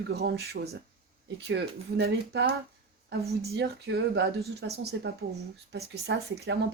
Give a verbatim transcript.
grande chose. Et que vous n'avez pas à vous dire que bah, de toute façon c'est pas pour vous. Parce que ça c'est clairement